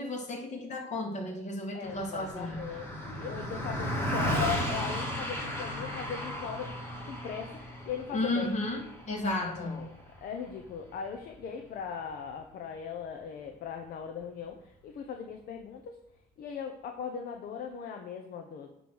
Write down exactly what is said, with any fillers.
e você que tem que dar conta, né, de resolver tudo É, lá sozinho. exatamente. Eu, exatamente. Então, é, é aí quando a gente conseguiu fazer ele fora com pressa e ele fazia bem. Uhum, exato. Não, é ridículo. Aí eu cheguei pra, pra ela, é, pra, na hora da reunião, e fui fazer minhas perguntas, e aí eu- a coordenadora não é a mesma do,